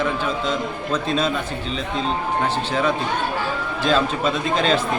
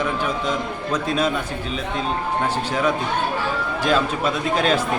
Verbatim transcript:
वतीनं नाशिक जिल्ह्यातील नाशिक शहरातील जे आमचे पदाधिकारी असतील